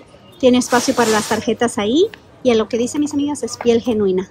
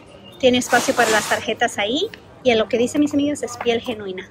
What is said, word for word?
Tiene espacio para las tarjetas ahí. Y en lo que dice, mis amigas, es piel genuina.